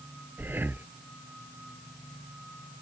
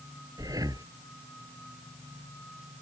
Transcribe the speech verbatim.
(no speech)